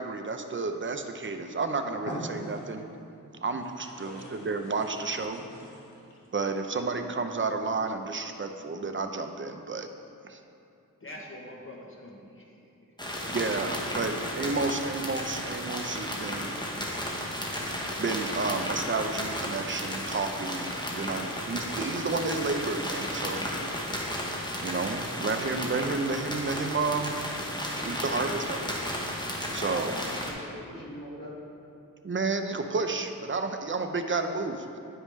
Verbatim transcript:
That's the that's the cadence. I'm not gonna really say nothing. I'm just gonna sit there and watch the show. But if somebody comes out of line and disrespectful, then I'll jump in. But that's what we're brothers do. Yeah, but Amos, Amos, Amos has been been um, establishing a connection, talking. You know, he's, he's the one that labored. So you know, let him, let him, let him, let him um, eat the harvest. So, man, you can push, but I don't. I'm a big guy to move.